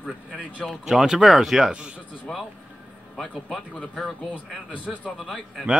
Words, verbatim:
N H L John Tavares, yes. As well. Michael Bunting with a pair of goals and an assist on the night. And